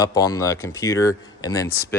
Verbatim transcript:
up on the computer and then spit